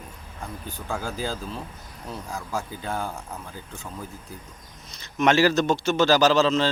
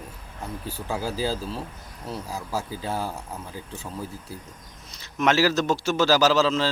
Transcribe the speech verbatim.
আমি কিছু টাকা দেওয়া দেবো, আর বাকিটা আমার একটু সময় দিতে হবে। মালিকের তো বক্তব্যটা বারবার আপনার